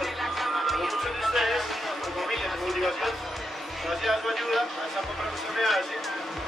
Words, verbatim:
Muchos de ustedes, como familia, como obligación, gracias a su ayuda, a esa cooperación me hace.